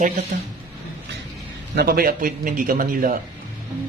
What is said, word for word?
Start na ta. Napabay appointment gikan Manila.